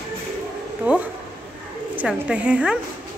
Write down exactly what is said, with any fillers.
तो चलते हैं हम।